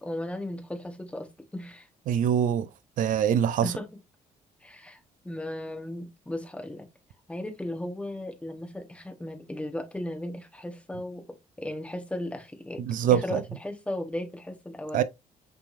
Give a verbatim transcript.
ومنعني من دخول حصته اصلا. ايوه، ده ايه اللي حصل؟ ما بص هقول لك. عارف اللي هو لما مثلا اخر ما ب- الوقت اللي ما بين اخر حصه و... يعني الحصه الاخير، يعني اخر بالظبط. وقت في الحصه وبدايه الحصه الاول.